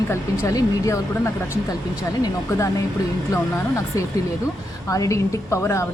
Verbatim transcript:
కల్పించాలి, మీడియా కూడా నాకు రక్షణ కల్పించాలి. నేను ఒక్కదాన్నే ఇప్పుడు ఇంట్లో ఉన్నాను, నాకు సేఫ్టీ లేదు. ఆల్రెడీ ఇంటికి పవర్